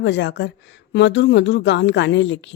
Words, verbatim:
बजाकर मधुर मधुर गान गाने लगी।